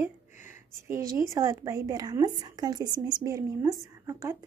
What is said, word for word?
Svежий salat bay beramiz. Kalsiyasiz bermaymiz, faqat